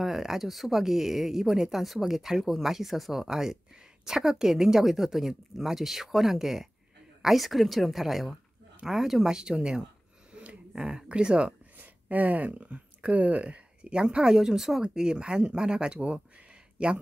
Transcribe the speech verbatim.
아주 수박이 이번에 딴 수박이 달고 맛있어서 아, 차갑게 냉장고에 넣었더니 아주 시원한 게 아이스크림처럼 달아요. 아주 맛이 좋네요. 아, 그래서 에, 그 양파가 요즘 수확이 많, 많아가지고 양